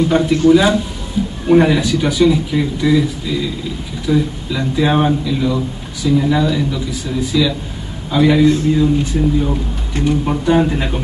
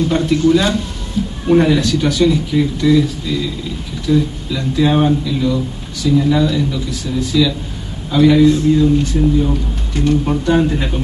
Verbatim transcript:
En particular, una de las situaciones que ustedes eh, que ustedes planteaban en lo señalado, en lo que se decía, había habido un incendio muy importante en la